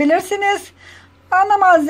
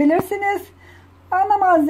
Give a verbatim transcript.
bilirsiniz. Anlamaz